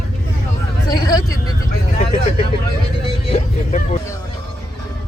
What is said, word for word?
എന്റെ